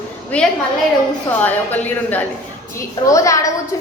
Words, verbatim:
వీళ్ళకి మళ్ళీ ఇక్కడ కూర్చోవాలి, ఒక లీడ్ ఉండాలి. ఈ రోజు ఆడ కూర్చుని